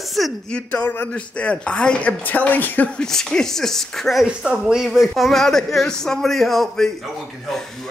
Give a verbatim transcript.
Listen, you don't understand. I am telling you, Jesus Christ, I'm leaving. I'm out of here. Somebody help me. No one can help you.